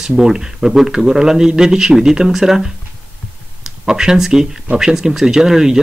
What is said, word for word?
bold ወይ bold ከጎራላኒ ደዲቺ ዲተም ክስራ ኦፕሽንስ ኪ ኦፕሽንስ ኪ ክስ ጀነራሊ